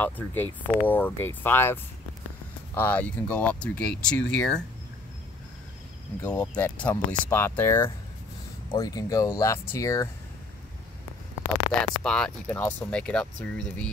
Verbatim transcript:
out through gate four or gate five. Uh, you can go up through gate two here and go up that tumbly spot there, or you can go left here up that spot. You can also make it up through the V